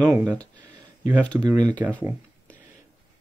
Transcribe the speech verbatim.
know that you have to be really careful.